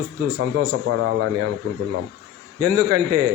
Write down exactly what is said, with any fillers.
చూస్తూ సంతోషపడాలని అనుకుంటున్నాం. ఎందుకంటే